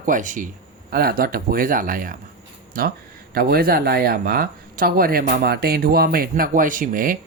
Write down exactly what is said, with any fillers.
ကွက်ရှိအဲ့ဒါတော့တပွဲစာလိုက်ရမှာနော်တပွဲစာလိုက်ရမှာ၆ကွက်ထဲမှာမှာတင်ထိုးရမယ်နှစ်ကွက်ရှိမယ်